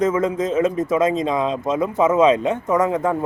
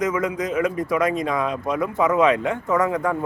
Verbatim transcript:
விழுந்து எழும்பி தொடங்கினாலும் பரவாயில்லை, தொடங்கத்தான்